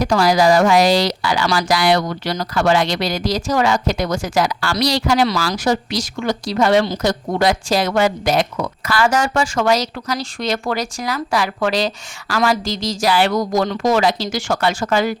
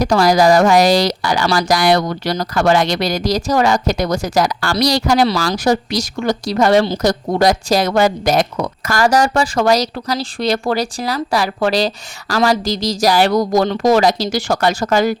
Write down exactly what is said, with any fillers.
তোমাদের দাদাভাই আর আমার জামাইবাবুর জন্য খাবার আগে বেড়ে দিয়েছে, ওরা খেতে বসেছে। আর আমি এখানে মাংসর পিসগুলো কিভাবে মুখে কুড়াচ্ছি একবার দেখো। খাওয়া দাওয়ার পর সবাই একটুখানি শুয়ে পড়েছিলাম। তারপরে আমার দিদি, জামাইবাবু, বোনপো ওরা কিন্তু সকাল সকাল